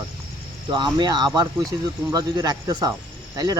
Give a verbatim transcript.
তো আমি আবার কইছি যে তোমরা যদি রাখতে চাও তাহলে